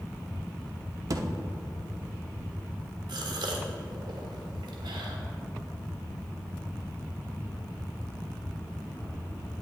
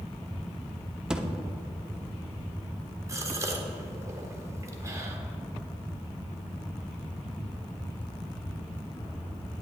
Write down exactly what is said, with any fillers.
(no speech)